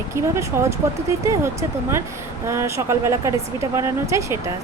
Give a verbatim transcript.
কীভাবে সহজ পদ্ধতিতে হচ্ছে তোমার সকালবেলাকার রেসিপিটা বানানো যায় সেটা।